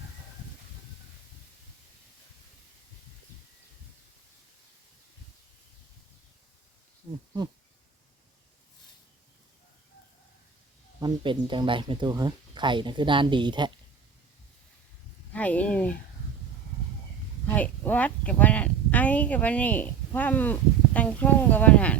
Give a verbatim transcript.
มันเป็นจังไดไม่ตู้ฮะไข่นะคือด้านดีแท้ไข่ไข่วัดกับวันนั้นไอ้กับวันนี้ความตั้งช่องกับวันนั้น